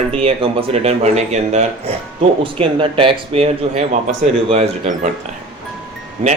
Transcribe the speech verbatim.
है compulsory return भरने के अंदर, तो उसके अंदर टैक्स पेयर जो है वापस से रिवाइज रिटर्न भरता है।